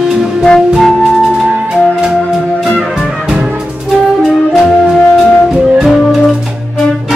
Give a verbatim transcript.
(no speech)